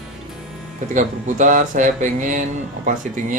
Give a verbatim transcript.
Ketika berputar saya pengen opacity-nya